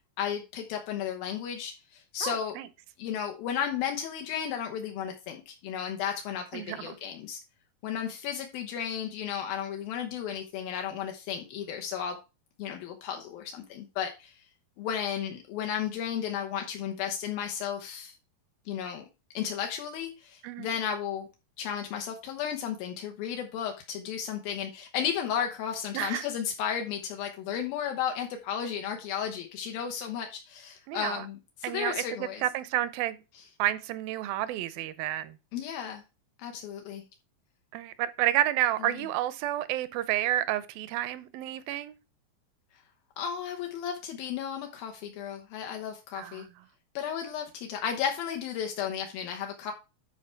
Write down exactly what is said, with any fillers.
I picked up another language. Oh, So, nice. you know, when I'm mentally drained, I don't really wanna think, you know, and that's when I'll play video No. games. When I'm physically drained, you know, I don't really wanna do anything and I don't wanna think either, so I'll, you know, do a puzzle or something. But when when I'm drained and I want to invest in myself, you know, intellectually, Mhm. then I will challenge myself to learn something, to read a book, to do something, and and even Lara Croft sometimes has inspired me to, like, learn more about anthropology and archaeology because she knows so much. Yeah. Um, so And, you there know, are it's a certain good ways. stepping stone to find some new hobbies even. Yeah, absolutely. Alright, but but I gotta know, are you Mhm. also a purveyor of tea time in the evening? Oh, I would love to be. No, I'm a coffee girl. I I love coffee, Ah. but I would love tea time. I definitely do this, though, in the afternoon. I have a cup